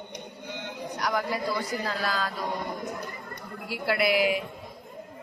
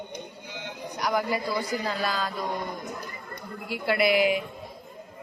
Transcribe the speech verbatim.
ಆವಾಗಲೇ ತೋರಿಸಿದ್ನಲ್ಲ, ಅದು ಹುಡುಗಿ ಕಡೆ